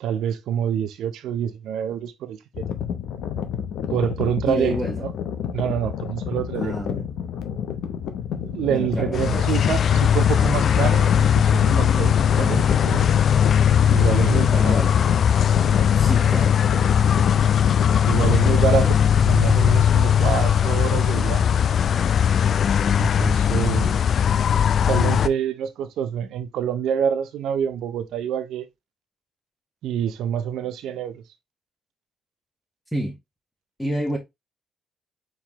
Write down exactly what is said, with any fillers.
tal vez como dieciocho o diecinueve euros por el tiquete, por, por un Ida y trayecto. vuelta. No, no, no, por un solo Ah, trayecto. bueno. El Claro. regreso sí está un poco más caro, como trescientos, igual es muy barato, Igual. Sí, claro. igual es muy barato, son más o menos como cuatro horas de viaje, entonces realmente no es costoso. En Colombia agarras un avión Bogotá-Ibagué y son más o menos cien euros. Sí. Ida y vuelta.